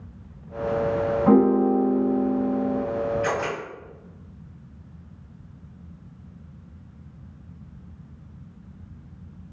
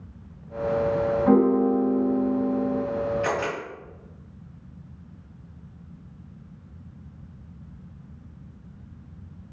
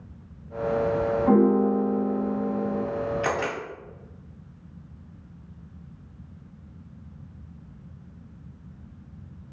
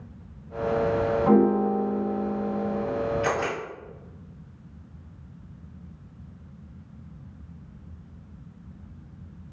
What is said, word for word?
(no speech)